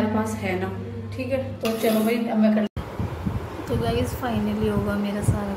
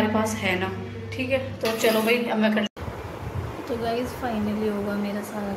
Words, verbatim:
मेरे पास है ना। ठीक है, तो चलो भाई अब मैं कर। तो गाइस फाइनली होगा मेरा सारा